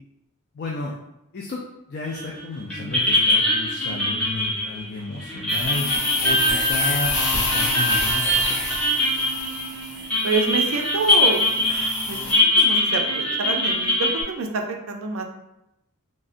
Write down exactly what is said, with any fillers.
Bueno, esto ya está comenzando a afectar tu salud mental y emocional, o quizá estás sintiendo. Pues me siento me siento como si se aprovecharan de mí. Yo creo que me está afectando más